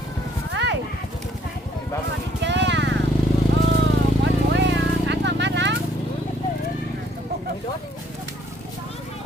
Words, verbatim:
ơi còn đi chơi à? Ờ, con muối cắn vào mắt lắm.